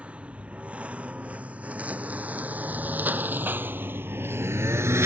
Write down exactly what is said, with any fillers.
(no speech)